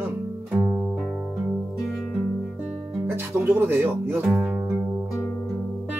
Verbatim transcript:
자동적으로 돼요. 이거